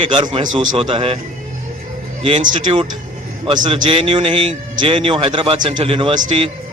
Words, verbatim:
गर्व महसूस होता है। ये इंस्टीट्यूट और सिर्फ जे एन यू नहीं, जे N you, Hyderabad central university